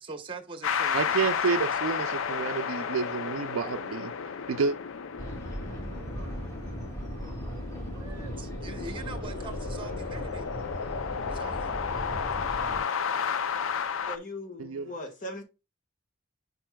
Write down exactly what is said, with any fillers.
So Seth was. I can't say that fullness of humanity lives in me bodily because. You, you know what comes to solve divinity? So you, you what seven?